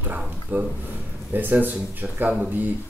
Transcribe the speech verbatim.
Trump, nel senso cercando di